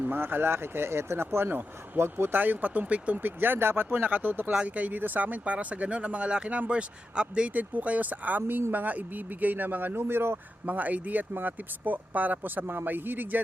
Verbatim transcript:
mga kalaki. Kaya eto na po ano, wag po tayong patumpik-tumpik dyan. Dapat po nakatutok lagi kayo dito sa amin para sa ganun ang mga lucky numbers. Updated po kayo sa aming mga ibibigay na mga numero, mga idea at mga tips po para po sa mga mahihilig dyan